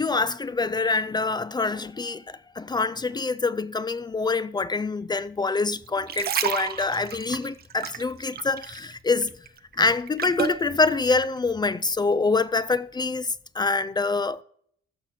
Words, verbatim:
You asked whether and uh, authority authenticity is uh, becoming more important than polished content. So, and uh, I believe it absolutely it's a is, and people today prefer real moments so over perfectly st- and uh,